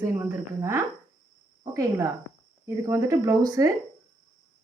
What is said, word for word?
Design வந்திருக்குங்க. ஓகேங்களா, இதுக்கு வந்துட்டு ப்ளவுஸு